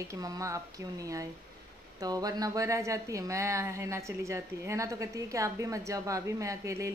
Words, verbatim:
कि मम्मा आप क्यों नहीं आए, तो वरना वह रह जाती है, मैं है ना चली जाती है ना, तो कहती है कि आप भी मत जाओ भाभी, मैं अकेले